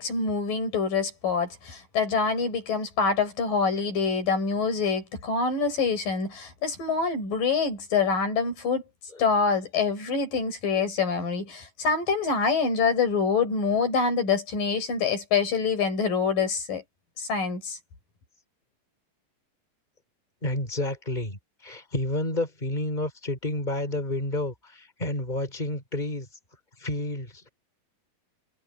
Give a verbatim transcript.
moving tourist spots. The journey becomes part of the holiday, the music, the conversation, the small breaks, the random food stalls, everything creates a memory. Sometimes I enjoy the road more than the destination, especially when the road is uh, science. Exactly. Even the feeling of sitting by the window and watching trees, fields,